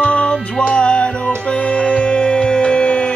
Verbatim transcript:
Arms wide open.